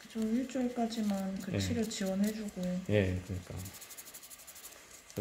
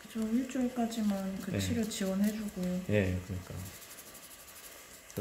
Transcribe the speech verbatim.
그죠. 일주일까지만 그 네. 치료 지원해주고. 네, 그러니까.